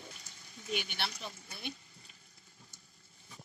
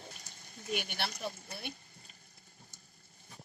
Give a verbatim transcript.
দিয়ে দিলাম টক দই।